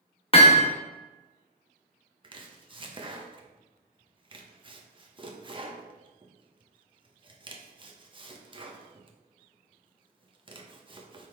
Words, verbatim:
(no speech)